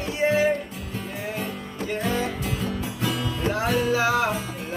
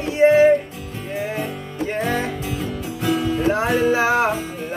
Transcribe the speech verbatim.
Yeah, yeah, yeah. La la la.